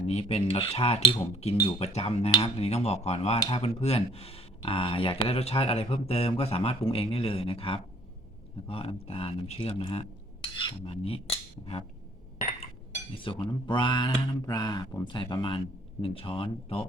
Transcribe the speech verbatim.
อันนี้เป็นรสชาติที่ผมกินอยู่ประจำนะครับอันนี้ต้องบอกก่อนว่าถ้าเพื่อนๆ อ่า อยากจะได้รสชาติอะไรเพิ่มเติมก็สามารถปรุงเองได้เลยนะครับแล้วก็น้ำตาลน้ำเชื่อมนะฮะประมาณนี้นะครับในส่วนของน้ำปลานะน้ำปลาผมใส่ประมาณหนึ่งช้อนโต๊ะ